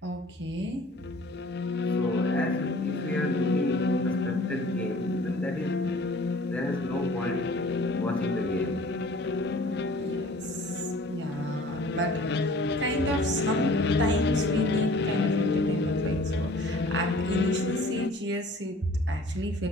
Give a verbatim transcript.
Okay. So as if we are doing a scripted game, then that is there is no point watching the game. Yes. Yeah. But kind of sometimes we need kind of entertainment like so. At initial stage, yes, it actually feels